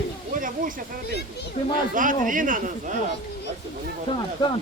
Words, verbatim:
Водя, вуйся серединку. Назад, Ріна, назад. Там, там.